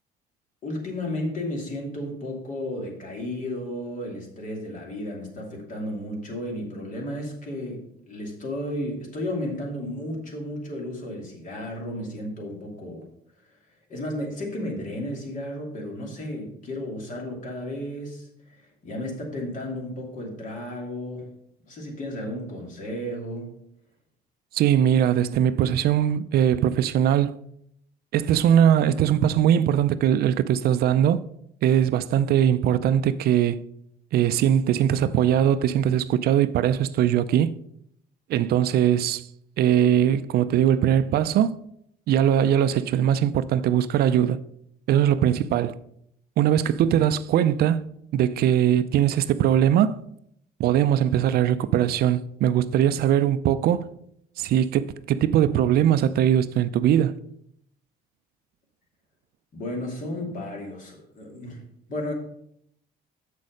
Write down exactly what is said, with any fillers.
Últimamente me siento un poco decaído, el estrés de la vida me está afectando mucho y mi problema es que le estoy, estoy aumentando mucho, mucho el uso del cigarro, me siento un poco... Es más, me- sé que me drena el cigarro, pero no sé, quiero usarlo cada vez, ya me está tentando un poco el trago, no sé si tienes algún consejo. Sí, mira, desde mi posición eh, profesional, este es una, este es un paso muy importante que el, el que te estás dando. Es bastante importante que eh, sien- te sientas apoyado, te sientas escuchado y para eso estoy yo aquí. Entonces, eh, como te digo, el primer paso ya lo, ya lo has hecho. El más importante, buscar ayuda. Eso es lo principal. Una vez que tú te das cuenta de que tienes este problema, podemos empezar la recuperación. Me gustaría saber un poco si qué, qué tipo de problemas ha traído esto en tu vida. Bueno, son varios. Bueno,